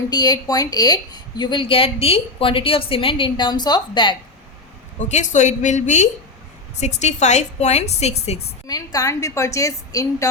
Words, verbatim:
twenty-eight point eight, you will get the quantity of cement in terms of bag. Okay, so it will be sixty-five point six six. Cement can't be purchased in terms